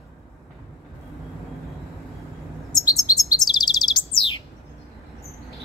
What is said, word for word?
(no speech)